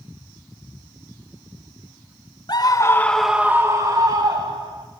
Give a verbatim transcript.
(no speech)